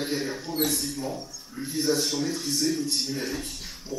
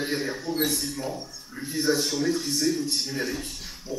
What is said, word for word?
acquérir progressivement l'utilisation maîtrisée d'outils numériques pour